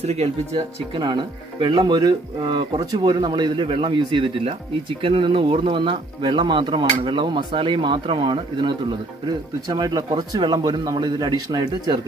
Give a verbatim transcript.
കേൾപ്പിച്ച ചിക്കനാണ്. വെള്ളം ഒരു കുറച്ചു പോലും നമ്മൾ ഇതിൽ വെള്ളം യൂസ് ചെയ്തിട്ടില്ല. ഈ ചിക്കനിൽ നിന്ന് ഊർന്നു വന്ന വെള്ളം മാത്രമാണ്, വെള്ളവും മസാലയും മാത്രമാണ് ഇതിനകത്തുള്ളത്. ഒരു തുച്ഛമായിട്ടുള്ള കുറച്ച് വെള്ളം പോലും നമ്മൾ ഇതിൽ അഡീഷണൽ ആയിട്ട് ചേർക്കും.